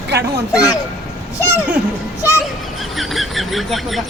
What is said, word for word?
काढ म्हणतो